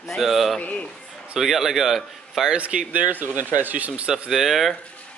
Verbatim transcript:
Nice so, space. So we got like a fire escape there, so we're gonna try to shoot some stuff there.